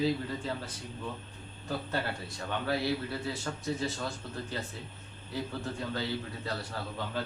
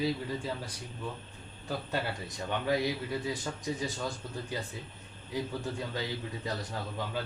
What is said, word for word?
এই ভিডিওতে আমরা শিখব তক্তা কাঠের হিসাব। আমরা এই ভিডিওতে সবচেয়ে যে সহজ পদ্ধতি আছে এই পদ্ধতি আমরা এই ভিডিওতে আলোচনা করব। আমরা